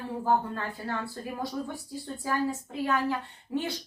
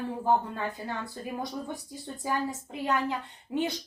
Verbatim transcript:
увагу на фінансові можливості, соціальне сприяння, ніж